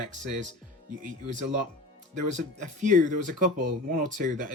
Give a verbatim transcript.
X's, it was a lot. There was a, a few, there was a couple, one or two that